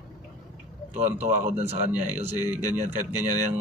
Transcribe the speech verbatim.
Tuwan-tuwa ako din sa kanya eh, kasi ganyan, kahit ganyan yung